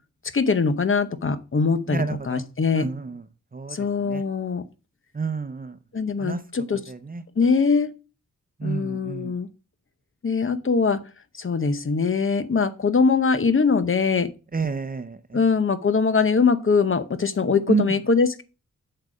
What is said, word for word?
つけてるのかなとか思ったりとかしなるほど。うんて、うんうん。そうですね。そう。うんうん。なんで、まあ、話すことちょっとすでね。ね、うーうんうん。ん。で、あとは、そうですね、まあ、子供がいるので、ええええええええ。うん、ま、子供がね、うまく、ま、私の甥っ子と姪っうん。子です